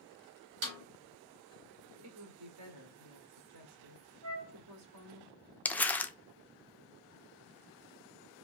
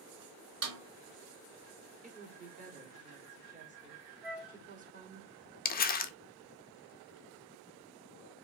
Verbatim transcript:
It would be better, he suggested, to postpone